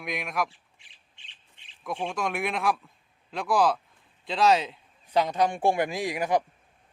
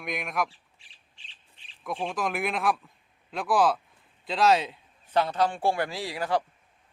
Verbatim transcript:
เองนะครับก็คงต้องรื้อนะครับแล้วก็จะได้สั่งทำกรงแบบนี้อีกนะครับ